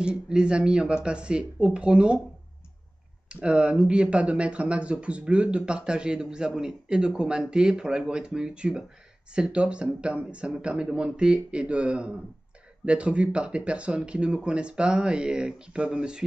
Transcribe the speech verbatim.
Les amis, on va passer au prono. Euh, N'oubliez pas de mettre un max de pouces bleus, de partager, de vous abonner et de commenter. Pour l'algorithme YouTube, c'est le top. Ça me permet, ça me permet de monter et de d'être vu par des personnes qui ne me connaissent pas et qui peuvent me suivre.